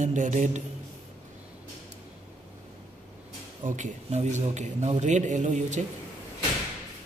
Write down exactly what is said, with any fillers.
and red. Okay, now is okay. Now red, yellow you check.